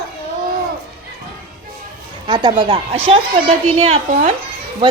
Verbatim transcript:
आता बघा अशाच पद्धतीने आपण